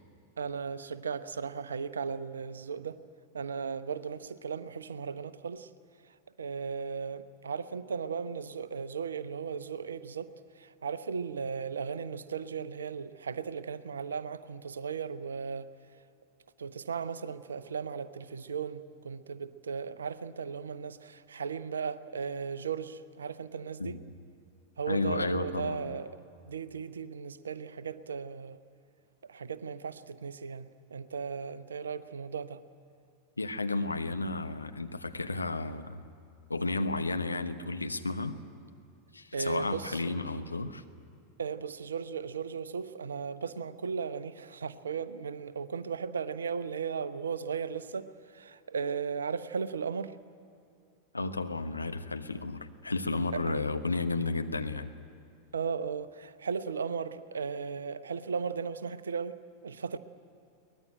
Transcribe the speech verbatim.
انا اشجعك الصراحه، احييك على الذوق ده. انا برضو نفس الكلام، ما بحبش المهرجانات خالص. آه، عارف انت، انا بقى من الذوق- ذوقي اللي هو ذوق ايه بالظبط؟ عارف ال- الاغاني النوستالجيا، اللي هي الحاجات اللي كانت معلقه معاك وانت صغير، كنت بتسمعها مثلا في افلام على التلفزيون. كنت بت عارف انت اللي هم الناس، حليم بقى، آه، جورج، عارف انت الناس دي. هو ايوه، ده ايوه، هو ده طبعا. دي دي دي بالنسبة لي حاجات، آه، حاجات ما ينفعش تتنسي يعني. انت انت ايه رأيك في الموضوع ده؟ في حاجه معينه انت فاكرها؟ اغنيه معينه يعني تقول لي اسمها، سواء آه، عبد بص. الحليم او جورج؟ آه، بص، جورج جورج وسوف انا بسمع كل اغانيه حرفيا، من وكنت بحب اغانيه قوي اللي هي وهو صغير لسه. آه، عارف حلف القمر؟ اه طبعا عارف حلف القمر. حلف القمر آه، اغنيه جامده جدا يعني. اه اه حلف القمر، آه حلف القمر دي انا بسمعها كتير قوي الفترة.